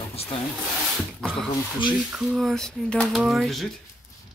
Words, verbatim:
Ставим. Может, попробуем включить? Ой, классный, давай. Лежит?